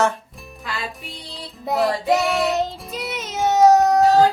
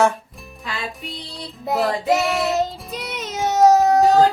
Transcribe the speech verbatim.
Happy birthday to you.